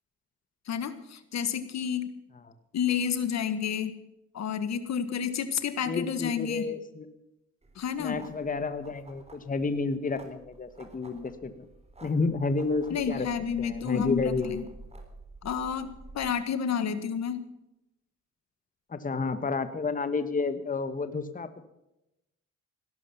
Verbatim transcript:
है ना। जैसे कि हाँ। लेज हो जाएंगे, और ये कुरकुरे चिप्स के पैकेट लेज हो कुरकुरे, जाएंगे। है ना। स्नैक्स वगैरह हो जाएंगे, कुछ हैवी मील्स भी रख लेंगे जैसे कि बिस्किट। नहीं, हैवी मील्स में नहीं, क्या रख हैवी सकते में हैं, तो मैगी हम रख वैगी ले। में? आ, पराठे बना लेती हूँ मैं। अच्छा हाँ, पराठे बना लीजिए। अ, वो धुसका आप